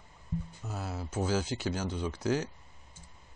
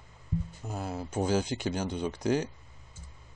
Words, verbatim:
euh, pour vérifier qu'il y ait bien deux octets.